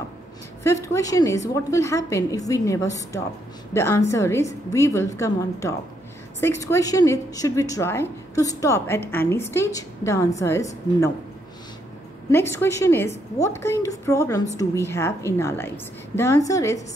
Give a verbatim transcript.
Fifth question is, what will happen if we never stop? The answer is, we will come on top. Sixth question is, should we try to stop at any stage? The answer is no. Next question is, what kind of problems do we have in our lives? The answer is,